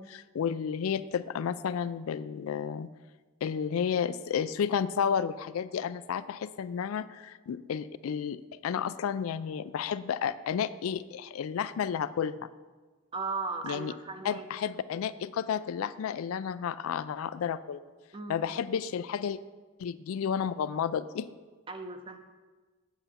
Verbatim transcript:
واللي هي بتبقى مثلًا بال اللي هي س sweet and sour والحاجات دي، أنا ساعات باحس إنها م ال ال أنا أصلًا يعني باحب أ أنقي ح اللحمة اللي هاكلها. آه، أيوه يعني أحب فاهماك. أحب أنقي قطعة اللحمة اللي أنا ه ه هاقدر آكلها، ما إمم. باحبش الحاجة اللي تيجي لي وأنا مغمضة دي. أيوه فاهمة.